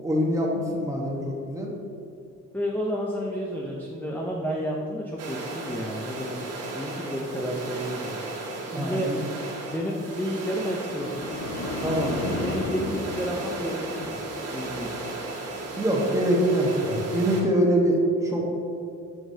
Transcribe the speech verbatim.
Oyun yapmışsın madem, çok güzel. Ve o zaman sana bir şey soracağım şimdi, ama ben yaptığımda çok eskiydi yani. YouTube'da bu kadar söylüyorum. Şimdi benim bilgisayarım eski. Tamam. Benim bilgisayarım eski. Yok, gerek yok. Benimki öyle bir çok